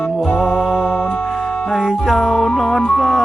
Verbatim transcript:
วอนให้เจ้านอนเฝ้า